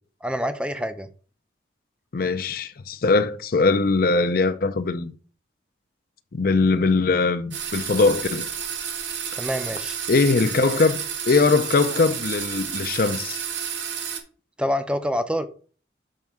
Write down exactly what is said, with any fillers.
انا معاك في اي حاجه. ماشي، هسألك سؤال آه، ليه علاقة بال... بال... بال... بالفضاء كده. تمام ماشي. ايه الكوكب ايه اقرب كوكب لل... للشمس؟ طبعا كوكب عطارد.